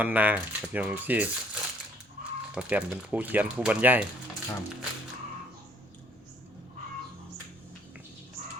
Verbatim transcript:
มันนากับพี่น้องที่พอแต้มเป็นผู้เขียนผู้บรรยายครับ